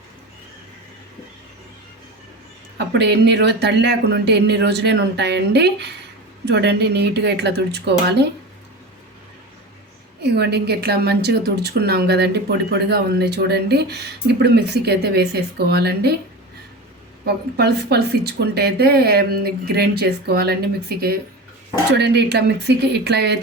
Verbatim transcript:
అప్పుడు ఎన్ని రోజు తడి లేకుండా ఉంటే ఎన్ని రోజులైనా ఉంటాయండి. చూడండి నీట్గా ఇట్లా తుడుచుకోవాలి. ఇదిగోండి ఇంకెట్లా మంచిగా తుడుచుకున్నాం కదండి, పొడి పొడిగా ఉంది చూడండి. ఇప్పుడు మిక్సీకి అయితే వేసేసుకోవాలండి. పల్స్ పల్స్ ఇచ్చుకుంటే అయితే గ్రైండ్ చేసుకోవాలండి మిక్సీకి. చూడండి ఇట్లా మిక్సీకి ఇట్లా